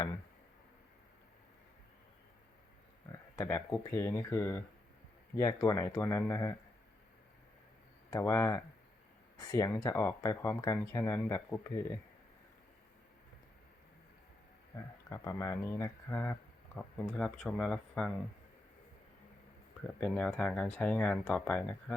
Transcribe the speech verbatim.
แต่แบบกรุ๊ปเพย์นี่คือแยกตัวไหนตัวนั้นนะฮะแต่ว่าเสียงจะออกไปพร้อมกันแค่นั้นแบบกรุ๊ปเพย์ก็ประมาณนี้นะครับขอบคุณที่รับชมและรับฟังเพื่อเป็นแนวทางการใช้งานต่อไปนะครับ